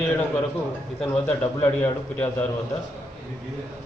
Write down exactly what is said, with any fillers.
చేయడం కొరకు ఇతని వద్ద డబ్బులు అడిగాడు ఫిర్యాదుదారు వద్ద.